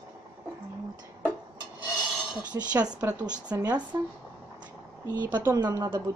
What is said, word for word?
Вот. Так что сейчас протушится мясо. И потом нам надо будет